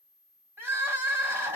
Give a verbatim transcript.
(no speech)